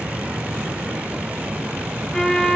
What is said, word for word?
(no speech)